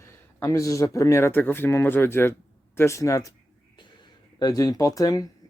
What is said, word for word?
A myślę, że premiera tego filmu może będzie też nad dzień po tym.